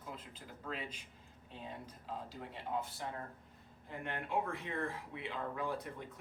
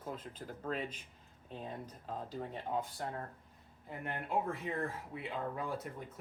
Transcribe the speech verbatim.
closer to the bridge and uh, doing it off center. And then over here we are relatively clear.